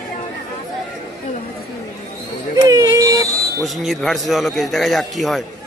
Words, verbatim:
Prosenjit versus Alokesh, দেখা যাক কি হয়।